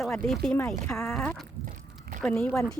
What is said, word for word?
สวัสดีปีใหม่ครับวันนี้วันที่